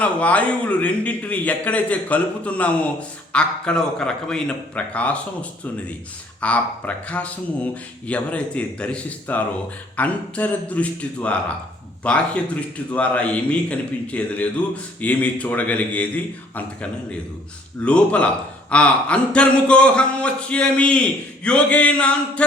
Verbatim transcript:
వాయువులు రెండింటిని ఎక్కడైతే కలుపుతున్నామో అక్కడ ఒక రకమైన ప్రకాశం వస్తున్నది. ఆ ప్రకాశము ఎవరైతే దర్శిస్తారో అంతర్దృష్టి ద్వారా, బాహ్య దృష్టి ద్వారా ఏమీ కనిపించేది లేదు, ఏమీ చూడగలిగేది అంతకన్నా లేదు. లోపల ఆ అంతర్ముఖోహం వశ్యేమి యోగేన